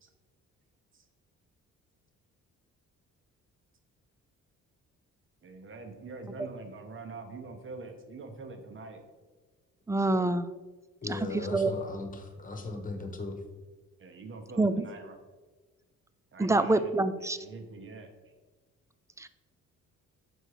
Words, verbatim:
Man, that, your adrenaline gonna run off. You gonna feel it. You gonna feel it tonight. Uh, I hope you Yeah, that's feel what I'm, that's what I'm thinking too. Yeah, you gonna feel it tonight, bro. I ain't that gonna have it, whiplash. it hit you yet.